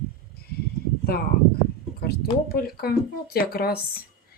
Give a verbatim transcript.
Так, картопелька. От якраз